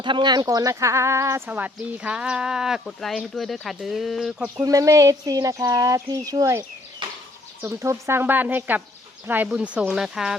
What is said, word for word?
ทำงานก่อนนะคะสวัสดีค่ะกดไลค์ให้ด้วยด้วยค่ะเด้อขอบคุณแม่แม่เอฟซีนะคะที่ช่วยสมทบสร้างบ้านให้กับพลายบุญส่งนะคะ